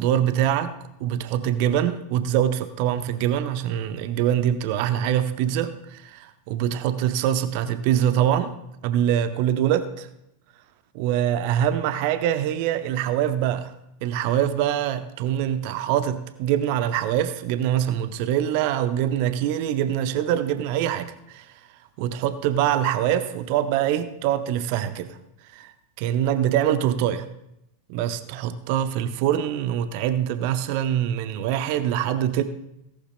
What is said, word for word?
الخضار بتاعك وبتحط الجبن وتزود في طبعا في الجبن عشان الجبن دي بتبقى احلى حاجة في البيتزا. وبتحط الصلصة بتاعت البيتزا طبعا قبل كل دولت. واهم حاجة هي الحواف بقى. الحواف بقى تقوم انت حاطط جبنة على الحواف، جبنة مثلا موتزاريلا او جبنة كيري، جبنة شيدر، جبنة اي حاجة. وتحط بقى على الحواف وتقعد بقى ايه، تقعد تلفها كده كأنك بتعمل تورتاية. بس تحطها في الفرن وتعد مثلا من واحد لحد